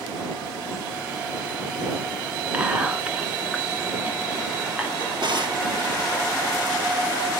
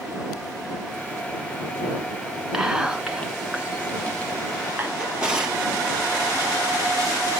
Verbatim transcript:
Alex.